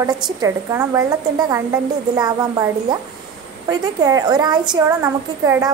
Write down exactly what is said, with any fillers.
ഉടച്ചിട്ടെടുക്കണം. വെള്ളത്തിൻ്റെ കണ്ടൻറ്റ് ഇതിലാവാൻ പാടില്ല. അപ്പോൾ ഇത് ഒരാഴ്ചയോളം നമുക്ക് കേടാ